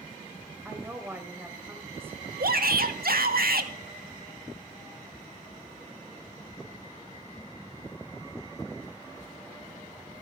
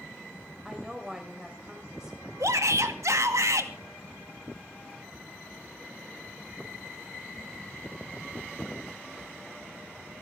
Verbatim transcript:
I know why you have pumpkins. What are you doing?